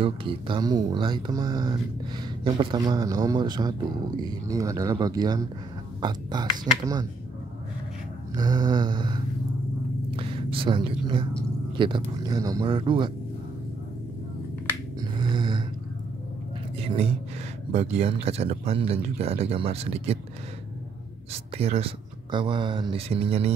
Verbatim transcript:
Yuk kita mulai teman. Yang pertama nomor satu, ini adalah bagian atasnya teman. Nah, selanjutnya kita punya nomor dua. Nah, ini bagian kaca depan dan juga ada gambar sedikit setir kawan di sininya nih.